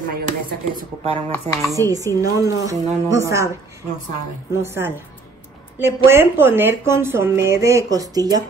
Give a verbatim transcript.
mayonesa que se ocuparon hace años. Sí, si no, no, si no, no, no, no sabe. No sabe. No sale. Le pueden poner consomé de costilla